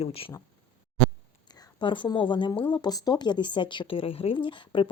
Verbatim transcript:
включно. Парфумоване мило по сто п'ятдесят чотири гривні при